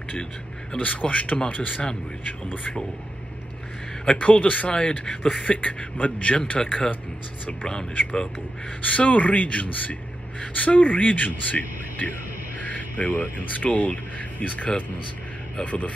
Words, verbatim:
and a squashed tomato sandwich on the floor. I pulled aside the thick magenta curtains, it's a brownish purple. So Regency, so Regency, my dear. They were installed, these curtains, uh, for the